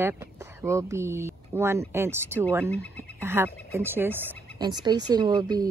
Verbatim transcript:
Depth will be one inch to one half inches, and spacing will be